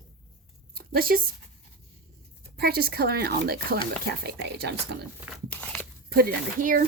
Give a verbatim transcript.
let's just practice coloring on the Coloring Book Cafe page. I'm just going to put it under here.